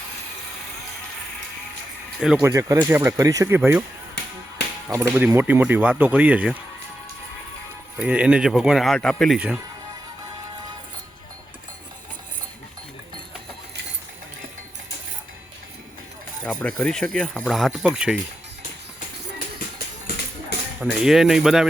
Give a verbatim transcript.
એ લોકો જે કરે છે આપણે કરી શકીએ ભાઈઓ? આપણે બધી મોટી મોટી વાતો કરીએ છીએ, એને જે ભગવાને આર્ટ આપેલી છે આપણે કરી શકીએ? આપણા હાથ પગ છે એ, અને એ નહીં બનાવીને